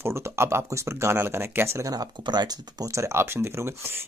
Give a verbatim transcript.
Photo. तो अब आपको इस पर गाना लगाना है। कैसे लगाना है, आपको ऊपर राइट साइड पर बहुत सारे ऑप्शन दिख रहे होंगे,